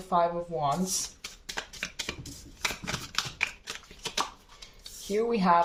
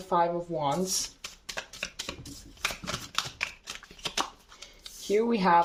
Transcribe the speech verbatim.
Five of Wands. Here we have